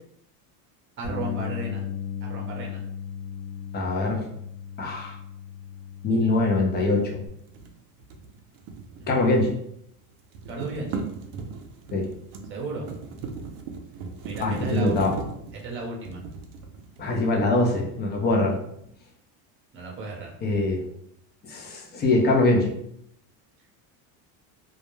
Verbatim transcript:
Arrombarrena. Arrombarrena. A ver. Ah, mil novecientos noventa y ocho. Carlo Bianchi. Carlo Bianchi. Sí. ¿Seguro? Mira, ah, esta, es la esta es la última. Ah, lleva la doce, no lo puedo errar. No la puedo errar. Eh, sí, es Carlo Bianchi.